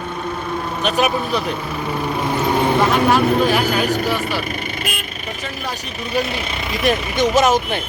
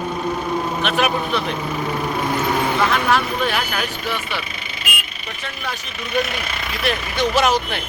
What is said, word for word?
कचरा पडून जाते. लहान लहान मुलं ह्या शाळेत शिकत असतात. प्रचंड अशी दुर्गंधी. इथे इथे उभं राहत नाही.